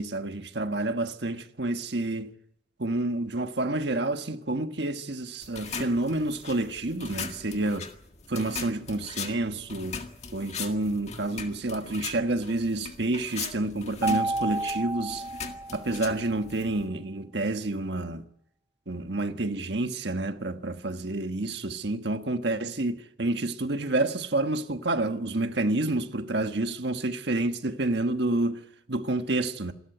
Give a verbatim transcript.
sabe? A gente trabalha bastante com esse, como, de uma forma geral, assim, como que esses uh, fenômenos coletivos, né, que seria formação de consenso, ou então, no caso, sei lá, tu enxerga às vezes peixes tendo comportamentos coletivos, apesar de não terem, em tese, uma, uma inteligência, né, para fazer isso, assim. Então acontece, a gente estuda diversas formas, com, claro, os mecanismos por trás disso vão ser diferentes dependendo do, do contexto, né?